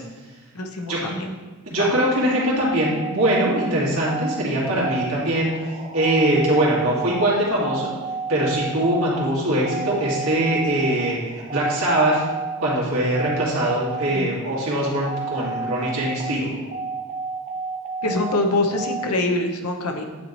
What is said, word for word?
Yo simultáneo. Yo creo que un ejemplo también bueno, interesante, sería para mí también, eh, que bueno, no fue igual de famoso, pero sí tuvo, mantuvo su éxito, este eh, Black Sabbath, cuando fue reemplazado eh, Ozzy Osbourne con Ronnie James Dio. Que son dos voces increíbles, Juan Camilo.